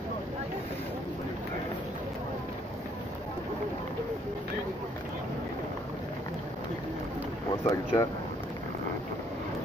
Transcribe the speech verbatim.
One second, chat.